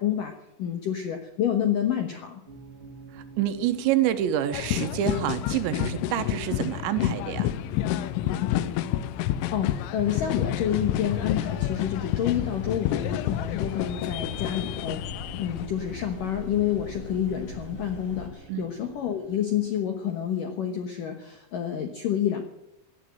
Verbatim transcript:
工吧，嗯，就是没有那么的漫长。你一天的这个时间哈，基本上是大致是怎么安排的呀？哦，呃，像我这一天的安排，其实就是周一到周五，我一般都会在家里头，嗯，就是上班儿，因为我是可以远程办公的。有时候一个星期我可能也会就是，呃，去个一两